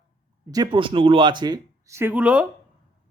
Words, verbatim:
যে প্রশ্নগুলো আছে সেগুলো